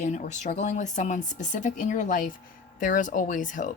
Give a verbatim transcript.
or struggling with someone specific in your life, there is always hope.